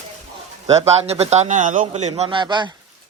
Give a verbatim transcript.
แต่ปานจะไปตันเนี่ยลงไปหลินวันไหนไป